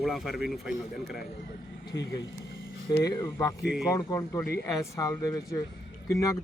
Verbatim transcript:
सोलह फरवरी ਨੂੰ ਫਾਈਨਲ ਦਿਨ ਕਰਾਇਆ ਜਾਊਗਾ। ਠੀਕ ਹੈ ਜੀ। ਤੇ ਬਾਕੀ ਕੌਣ ਕੌਣ ਤੁਹਾਡੀ ਇਸ ਸਾਲ ਦੇ ਵਿੱਚ ਕਿੰਨਾ